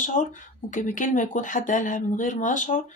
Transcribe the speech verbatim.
يشعر. ممكن بكلمة يكون حد قالها من غير ما يشعر